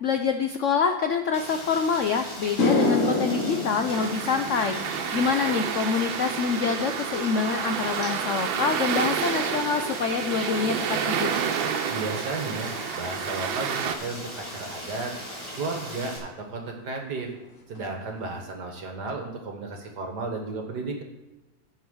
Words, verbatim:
Belajar di sekolah kadang terasa formal ya, beda dengan konten digital yang lebih santai. Gimana nih komunitas menjaga keseimbangan antara bahasa lokal dan bahasa nasional supaya dua-duanya tetap hidup? Biasanya, bahasa lokal dipakai untuk acara adat, keluarga, atau konten kreatif. Sedangkan bahasa nasional untuk komunikasi formal dan juga pendidikan.